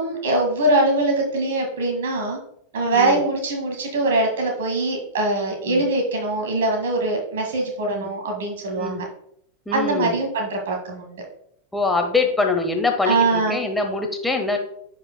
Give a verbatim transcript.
ஒவ்வொரு அலுவலகத்திலயும் எப்படின்னா, நம்ம வேலைய ம். முடிச்சு முடிச்சுட்டு ஒரு இடத்துல போயி அ ம். எழுதி வைக்கணும். இல்ல வந்து ஒரு மெசேஜ் ம். போடணும் அப்படின்னு ம். சொல்லுவாங்க. அந்த ம். மாரியும் பண்ற பழக்கம் உண்டு. ஓ! அப்டேட் பண்ணணும். என்ன ஆ. பண்ணிக்கிட்டு இருக்கேன்? என்ன முடிச்சுட்டேன்? என்ன